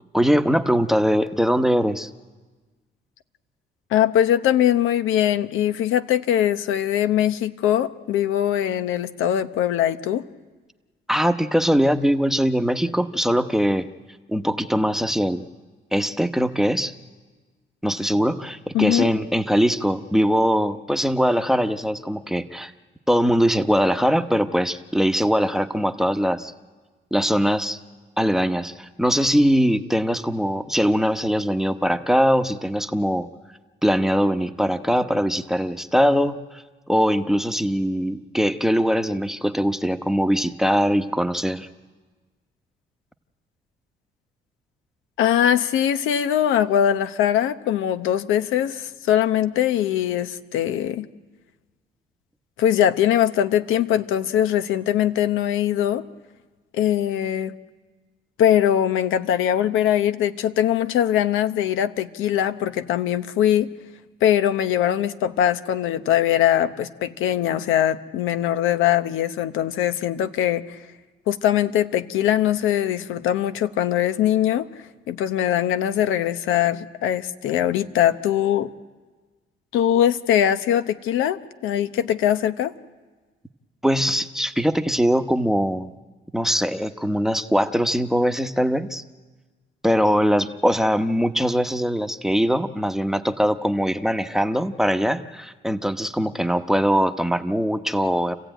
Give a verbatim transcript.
Oye, una pregunta, ¿de, de dónde eres? Ah, pues yo también muy bien. Y fíjate que soy de México, vivo en el estado de Puebla. ¿Y tú? Ah, qué casualidad, yo igual soy de México, pues solo que un poquito más hacia el este, creo que es, no estoy seguro, que es Ujú. en, en Jalisco. Vivo pues en Guadalajara, ya sabes, como que todo el mundo dice Guadalajara, pero pues le dice Guadalajara como a todas las, las zonas aledañas. No sé si tengas como, si alguna vez hayas venido para acá o si tengas como planeado venir para acá para visitar el estado o incluso si, qué, qué lugares de México te gustaría como visitar y conocer. Ah, sí, sí he ido a Guadalajara como dos veces solamente y este, pues ya tiene bastante tiempo, entonces recientemente no he ido, eh, pero me encantaría volver a ir. De hecho, tengo muchas ganas de ir a Tequila porque también fui, pero me llevaron mis papás cuando yo todavía era pues pequeña, o sea, menor de edad y eso. Entonces siento que justamente Tequila no se disfruta mucho cuando eres niño y pues me dan ganas de regresar a este ahorita. ¿Tú, tú este, has ido a Tequila? ¿Ahí que te queda cerca? Pues fíjate que se ha ido como, no sé, como unas cuatro o cinco veces tal vez. Pero las, o sea, muchas veces en las que he ido, más bien me ha tocado como ir manejando para allá, entonces como que no puedo tomar mucho